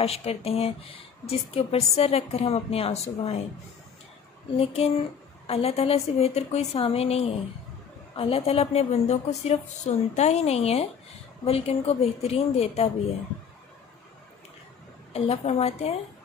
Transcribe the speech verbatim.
तलाश करते हैं जिसके ऊपर सर रख कर हम अपने आंसू बहाएं। लेकिन अल्लाह ताला से बेहतर कोई सामे नहीं है। अल्लाह ताला अपने बंदों को सिर्फ सुनता ही नहीं है बल्कि उनको बेहतरीन देता भी है। अल्लाह फरमाते हैं